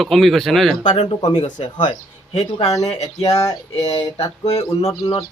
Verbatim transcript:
কমি গৈছে নহয় জানো? উৎপাদনটো কমি গৈছে, হয়। সেইটো কাৰণে এতিয়া তাতকৈ উন্নত উন্নত